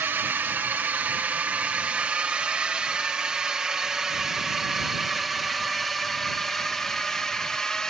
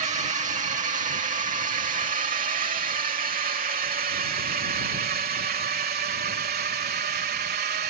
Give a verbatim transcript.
(no speech)